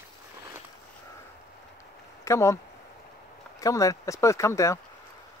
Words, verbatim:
Come on. Come on then, let's both come down.